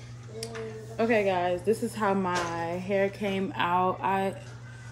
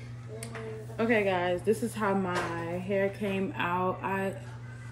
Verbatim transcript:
Okay guys, this is how my hair came out. I